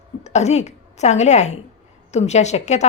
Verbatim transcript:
अधिक चांगले आहे. तुमच्या शक्यता